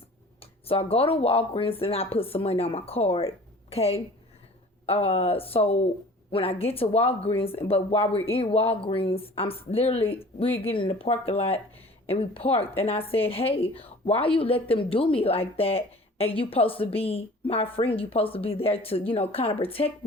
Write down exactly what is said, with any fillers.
So I go to Walgreens and I put some money on my card, okay? Uh, so when I get to Walgreens, but while we're in Walgreens, I'm literally, we're getting in the parking lot and we parked. And I said, hey, why you let them do me like that? And you supposed to be my friend. You supposed to be there to, you know, kind of protect me.